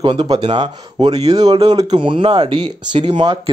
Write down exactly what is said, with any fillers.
வந்து பார்த்தீங்கன்னா ஒரு இருபது வருடங்களுக்கு முன்னாடி சினிமா